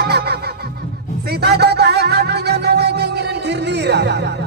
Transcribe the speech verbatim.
Si Tata tahan artinya nawa kengirin kirnira.